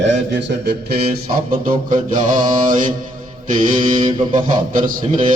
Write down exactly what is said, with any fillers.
ਜਿਸ ਡਿਠੇ ਸਭ ਦੁਖ ਜਾਏ, ਤੇਗ ਬਹਾਦਰ ਸਿਮਰਿਆ